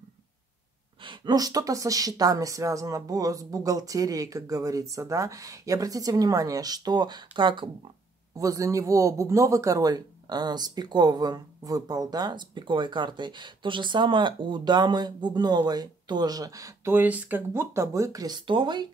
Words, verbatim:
Ну, что-то со счетами связано, с бухгалтерией, как говорится, да. И обратите внимание, что как возле него бубновый король э, с пиковым выпал, да, с пиковой картой, то же самое у дамы бубновой тоже. То есть, как будто бы крестовый